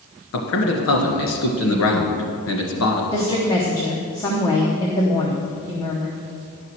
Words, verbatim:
A primitive oven is scooped in the ground, and its bottom. District messenger, some way in the morning, he murmured.